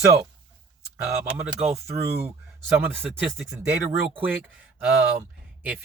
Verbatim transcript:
So um, I'm going to go through some of the statistics and data real quick. Um,